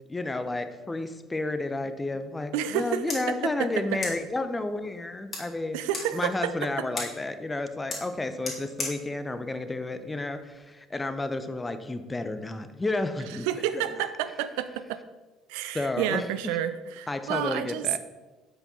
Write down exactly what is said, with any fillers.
you know, like, free-spirited idea of, like, "Well, you know, I plan on getting married, don't know where." I mean, my husband and I were like that, you know, it's like, "Okay, so is this the weekend? Are we gonna do it?" You know? And our mothers were like, "You better not." You know? "You better not." So, Yeah, for sure. I Well, totally I get just that.